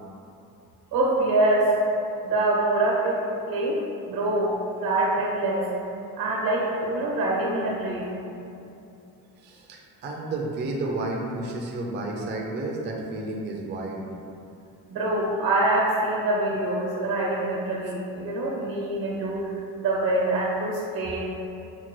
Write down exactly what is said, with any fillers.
Oh, yes, the Murapik plane, bro, flat endless, and like, you know, riding in a train. And the way the wind pushes your bike sideways, that feeling is wild. Bro, I have seen the videos riding literally, you know, lean into the wind and go straight.